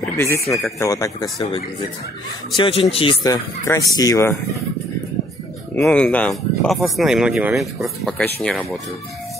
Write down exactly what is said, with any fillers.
Приблизительно как-то вот так это все выглядит. Все очень чисто, красиво. Ну да, пафосно, и многие моменты просто пока еще не работают.